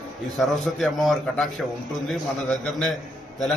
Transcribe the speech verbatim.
ఈ సరస్వతి అమ్మవారి కటాక్షం ఉంటుంది. మన దగ్గరనే